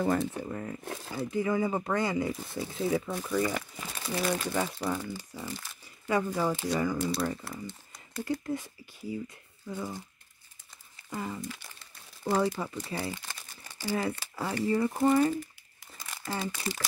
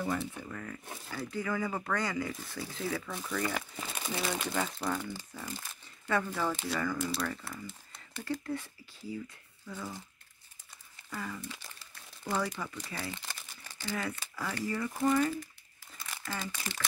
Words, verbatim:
ones that were, uh, they don't have a brand, they just like say they're from Korea, and they're like the best ones, so, not from Dollar Tree, I don't remember where I got them. Look at this cute little, um, lollipop bouquet. It has a unicorn, and two